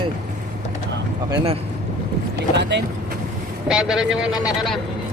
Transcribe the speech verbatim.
Okay na. Click natin. Tanggalin nyo muna makina.